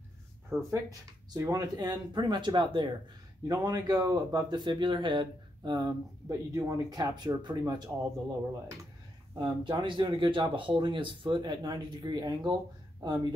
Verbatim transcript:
Perfect. So you want it to end pretty much about there. You don't want to go above the fibular head, um, but you do want to capture pretty much all of the lower leg. Um, Johnny's doing a good job of holding his foot at ninety degree angle. Um, you